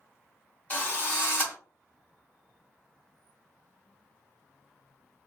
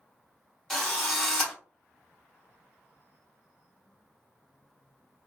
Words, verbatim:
(no speech)